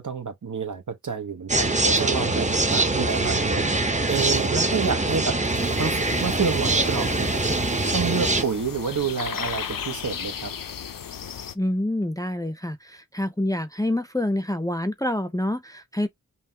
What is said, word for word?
ต้องแบบมีหลายปัจจัยอยู่เหมือนกันก็ลองไปศึกษาดูนะครับเอ๊แล้วถ้าอยากให้แบบมะมะเฟืองหวานกรอบเนี่ยต้องเลือกปุ๋ยหรือว่าดูแลอะไรเป็นพิเศษไหมครับอืมได้เลยค่ะถ้าคุณอยากให้มะเฟืองเนี่ยค่ะหวานกรอบเนาะให้